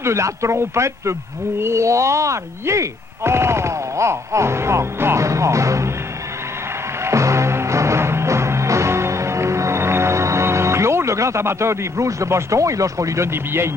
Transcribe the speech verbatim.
de la trompette Boirier. Oh, oh, oh, oh, oh, oh. Claude, le grand amateur des Blues de Boston, et lorsqu'on lui donne des billets,